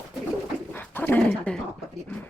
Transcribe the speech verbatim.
네, 네.